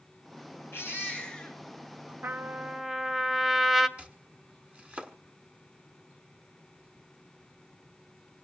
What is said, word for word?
(no speech)